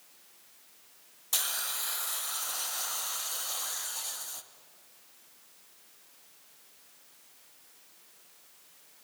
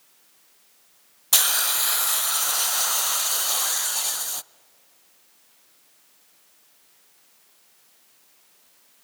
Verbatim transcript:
(no speech)